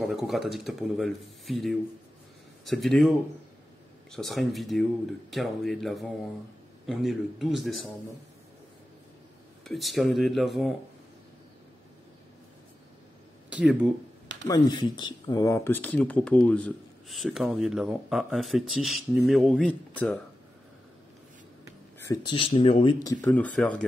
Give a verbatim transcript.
avec Ograta Addict pour une nouvelle vidéo. Cette vidéo, ça sera une vidéo de calendrier de l'Avent. Hein. On est le douze décembre. Petit calendrier de l'Avent qui est beau, magnifique. On va voir un peu ce qu'il nous propose ce calendrier de l'Avent. Ah, un fétiche numéro huit. Fétiche numéro huit qui peut nous faire gagner.